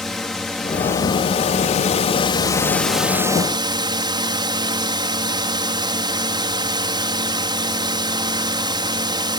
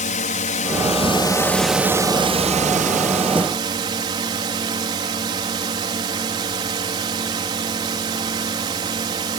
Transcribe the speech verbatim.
(no speech)